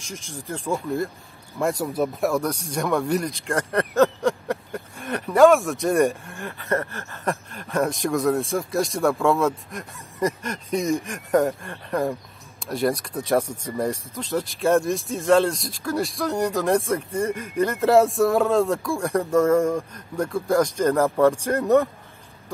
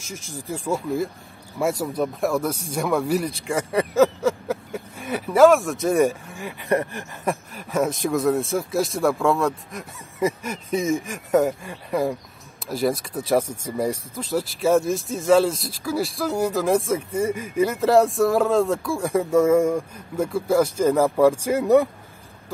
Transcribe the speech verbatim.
Щичите сохливи. Май съм забравил да си взема виличка. Няма значение. Ще го занеса вкъщи да пробват и женската част от семейството, защото ще кажат, вие сте изяли всичко, нищо не ни донесахте, или трябва да се върна да, да, да купя още една порция, но